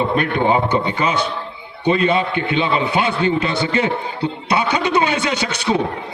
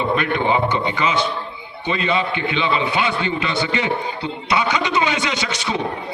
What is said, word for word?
development हो, आपका विकास हो, कोई आपके खिलाफ अल्फाज नहीं उठा सके तो ताकत दो ऐसे शख्स को